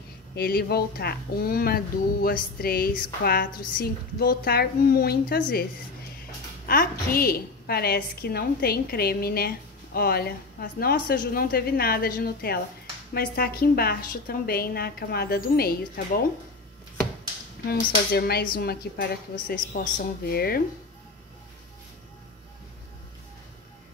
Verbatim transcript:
ele voltar uma, duas, três, quatro, cinco, voltar muitas vezes. Aqui parece que não tem creme, né? Olha, nossa, Ju, não teve nada de Nutella, mas tá aqui embaixo também na camada do meio, tá bom? Vamos fazer mais uma aqui para que vocês possam ver.